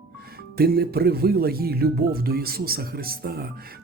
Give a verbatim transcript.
Ти не привила їй любов до Ісуса Христа,